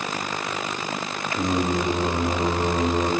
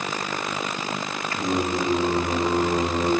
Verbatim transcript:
(no speech)